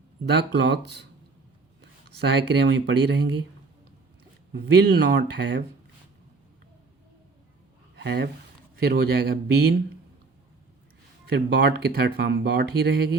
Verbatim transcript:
The clothes सहायक क्रिया वहीं पड़ी रहेंगी। विल नॉट हैव हैव फिर हो जाएगा बीन, फिर बॉट की थर्ड फॉर्म बॉट ही रहेगी।